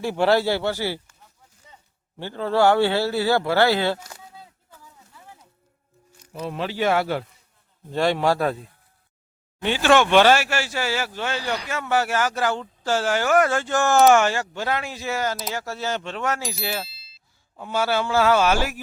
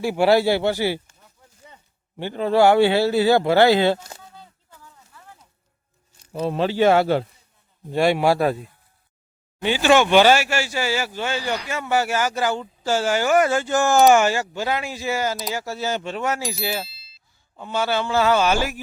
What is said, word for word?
ભરાઈ જાય પછી મિત્રો જો આવી હેરડી છે ભરાઈ છે તો મળીએ આગળ. જય માતાજી. મિત્રો ભરાઈ ગઈ છે એક, જોઈ લો કેમ બાકી આગ્રા ઉઠતા જાય હો. જોઈજો એક ભરાણી છે અને એક હજી ભરવાની છે. અમારે હમણાં હાવ હાલી ગયું.